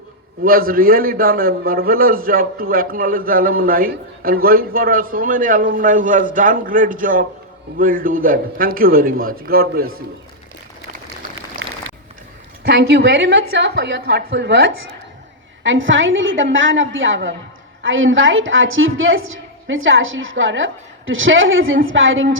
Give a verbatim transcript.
who has really done a marvelous job to acknowledge the alumni, and going forward, so many alumni who has done great job will do that. Thank you very much. God bless you. Thank you very much, sir, for your thoughtful words. And finally, the man of the hour. I invite our chief guest, Mister Ashish Gaurav, to share his inspiring